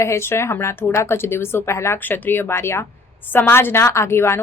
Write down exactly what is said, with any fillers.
રહે છે. હમણાં થોડાક જ દિવસો પહેલા ક્ષત્રિય બારિયા સમાજના આગેવાનો